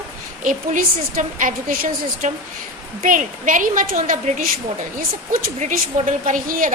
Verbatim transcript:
a police system, education system built very much on the British model. ये सब कुछ British model पर ही